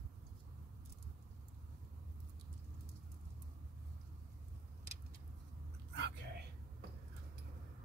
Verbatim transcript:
Okay.